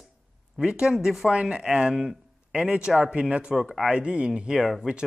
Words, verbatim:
We can define an N H R P network I D in here, which